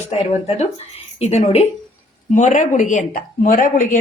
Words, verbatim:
ಇರುವಂತದ್ದು ಇದು ನೋಡಿ ಮೊರಗುಳಿಗೆ ಅಂತ ಮೊರಗುಳಿಗೆ